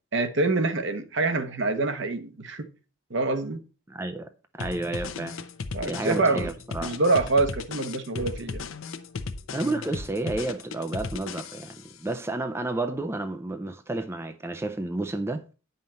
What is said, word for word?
يعني الترند ان احنا حاجه احنا احنا عايزينها حقيقي. فاهم قصدي؟ ايوه ايوه ايوه فاهم. هي مش حاجه دافع، مضحكه مش بصراحه. دورها خالص، كان ما تبقاش موجوده فيه يعني. انا بقول لك بص، هي هي بتبقى وجهات نظر يعني. بس انا انا برضو انا م- مختلف معاك. انا شايف ان الموسم ده